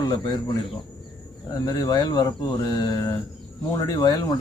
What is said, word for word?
பயிர் பண்ணியிருக்கோம். அதுமாரி வயல் வரப்பு ஒரு மூணு அடி வயல் மட்டும்